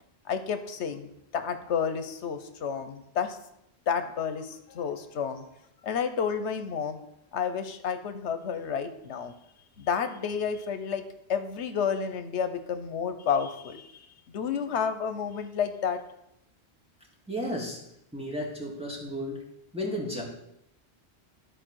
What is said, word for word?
I kept saying, that girl is so strong. That's, that girl is so strong. And I told my mom, I wish I could hug her right now. That day I felt like every girl in India became more powerful. Do you have a moment like that? Yes, Neeraj Chopra's gold when the jump